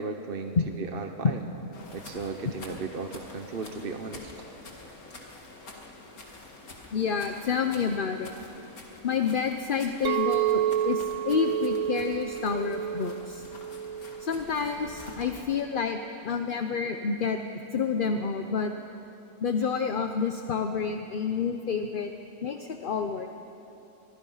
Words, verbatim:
were throwing T V R by. It's uh, getting a bit out of control, to be honest. Yeah, tell me about it. My bedside table is a precarious tower of books. Sometimes I feel like I'll never get through them all, but the joy of discovering a new favorite makes it all worth it.